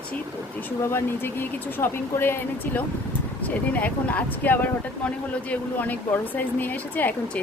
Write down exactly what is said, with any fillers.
তো ত্রিশু বাবা নিজে গিয়ে কিছু শপিং করে এনেছিল সেদিন। এখন আজকে আবার হঠাৎ মনে হলো যে এগুলো অনেক বড় সাইজ নিয়ে এসেছে, এখন